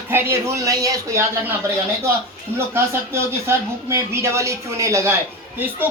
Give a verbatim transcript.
खैर ये रूल नहीं है, इसको याद रखना पड़ेगा, नहीं तो तुम लोग कह सकते हो कि सर बुक में बी डबल ई क्यों नहीं लगाए। तो इसको